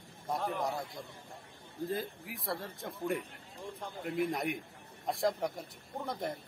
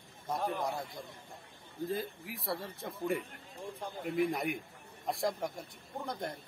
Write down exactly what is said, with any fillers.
दहा ते बारा हजार रुपये म्हणजे वीस हजारच्या पुढे कमी नाही अशा प्रकारची पूर्ण तयारी.